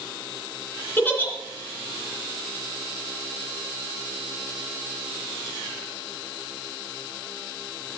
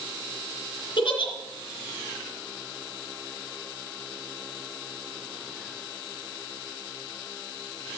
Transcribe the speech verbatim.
(no speech)